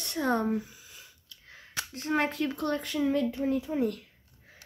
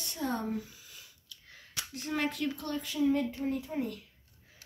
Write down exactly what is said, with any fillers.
Um, this is my cube collection mid twenty twenty.